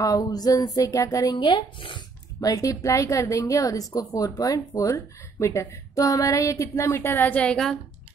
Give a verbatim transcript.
Thousand से क्या करेंगे, मल्टीप्लाई कर देंगे और इसको फोर पॉइंट फोर मीटर। तो हमारा ये कितना मीटर आ जाएगा,